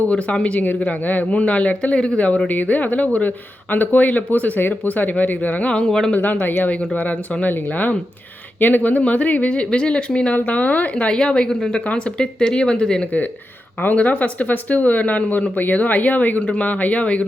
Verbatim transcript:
ஒரு சாமிஜிங்க இருக்கிறாங்க, மூணு நாலு இடத்துல இருக்குது அவருடைய இது. அதில் ஒரு அந்த கோயிலில் பூசை செய்கிற பூசாரி மாதிரி இருக்கிறாங்க. அவங்க உடம்புல தான் அந்த ஐயா வைகுண்டம் வராதுன்னு சொன்னேன் இல்லைங்களா. எனக்கு வந்து மதுரை விஜய் விஜயலட்சுமினால் தான் இந்த ஐயா வைகுண்டன்ற கான்செப்டே தெரிய வந்தது எனக்கு. அவங்க தான் ஃபஸ்ட்டு ஃபஸ்ட்டு நான் ஒரு ஏதோ ஐயா வைகுண்டமா ஐயா வைகுண்டம்